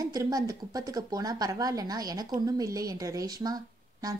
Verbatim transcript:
திரும்ப அந்த குப்பத்துக்கு போனா பரவாயில்லனா எனக்கு ஒன்றும் இல்லை என்ற ரேஷ்மா, நான்